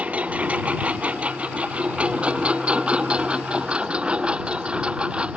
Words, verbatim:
(no speech)